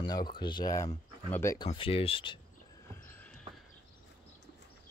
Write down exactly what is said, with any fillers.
No, because um, I'm a bit confused.